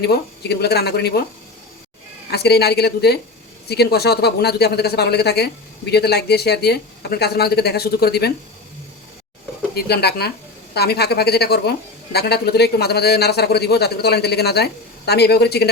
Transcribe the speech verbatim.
নিব চিকেনগুলোকে রান্না করে নিব। আজকের এই নারিকেলের দুধে চিকেন কষা অথবা ভুনা যদি আপনাদের কাছে ভালো লেগে থাকে ভিডিওতে লাইক দিয়ে শেয়ার দিয়ে আপনার কাছের মানুষদেরকে দেখার সুযোগ করে দিবেন। দিয়ে দিলাম ডাকনা। তো আমি ফাঁকে ফাঁকে যেটা করবো ডাকনাটা তুলে তুলে একটু মাঝে মাঝে নাড়াচাড়া করে দিব যাতে করে তলানিতে লেগে না যায়। তো আমি এভাবে করে চিকেন